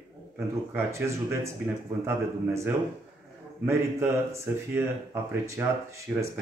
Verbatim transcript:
pentru că acest județ binecuvântat de Dumnezeu merită să fie apreciat și respectat.